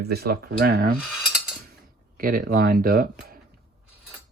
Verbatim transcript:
Move this lock around, get it lined up.